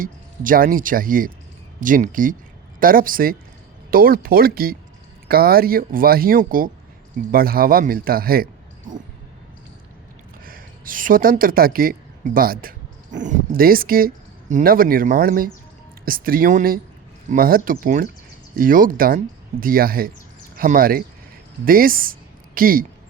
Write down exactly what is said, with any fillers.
जानी चाहिए, जिनकी तरफ से तोड़ फोड़ की कार्यवाहियों को बढ़ावा मिलता है। स्वतंत्रता के बाद देश के नवनिर्माण में स्त्रियों ने महत्वपूर्ण योगदान दिया है। हमारे देश की